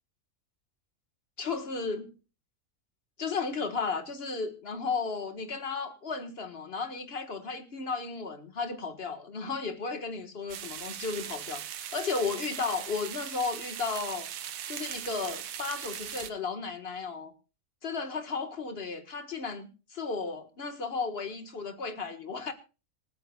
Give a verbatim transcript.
就是就是很可怕啦，就是然后你跟他问什么，然后你一开口，他一听到英文他就跑掉了，然后也不会跟你说有什么东西，就是跑掉。而且我遇到我那时候遇到就是一个八九十岁的老奶奶哦，真的她超酷的耶，她竟然是我那时候唯一除了柜台以外